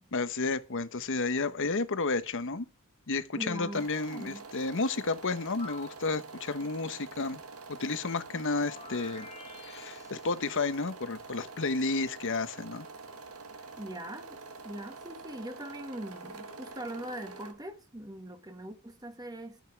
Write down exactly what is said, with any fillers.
Así es, pues entonces ahí, a- ahí aprovecho, ¿no? Y escuchando Ya. también este, música, pues, ¿no? Me gusta escuchar música. Utilizo más que nada este Spotify, ¿no? Por, por las playlists que hace, ¿no? Ya, ya, sí, sí. Yo también, justo hablando de deportes, mm, lo que me gusta hacer es